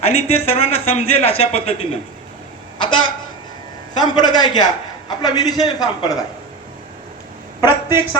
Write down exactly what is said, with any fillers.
आणि ते सर्वांना समजेल अशा पद्धतीनं. आता संप्रदाय घ्या, आपला वीरशैव संप्रदाय. प्रत्येक